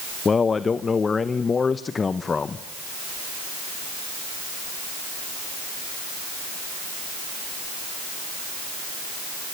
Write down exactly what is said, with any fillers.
Well, I don't know where any more is to come from.